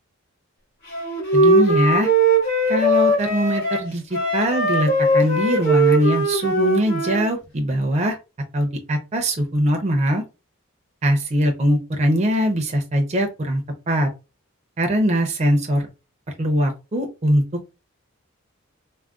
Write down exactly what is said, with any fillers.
Begini ya, kalau termometer digital diletakkan di ruangan yang suhunya jauh di bawah atau di atas suhu normal, hasil pengukurannya bisa saja kurang tepat karena sensor perlu waktu untuk